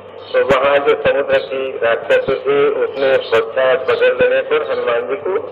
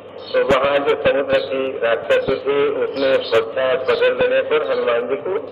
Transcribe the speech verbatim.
तो वहाँ जो समुद्र की राक्षसी थी उसने बच्चा पकड़ लेने पर हनुमान जी को